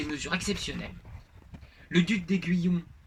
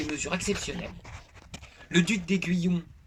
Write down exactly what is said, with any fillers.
Des mesures exceptionnelles. Le duc d'Aiguillon